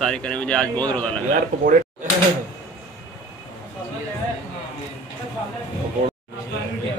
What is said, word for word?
सारे करें, मुझे आज बहुत रोजा लग रहा है। पकोड़े